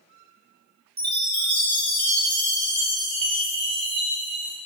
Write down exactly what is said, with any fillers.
(no speech)